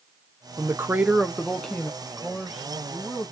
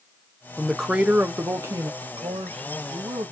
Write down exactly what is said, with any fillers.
From the crater of the volcano, of course, you will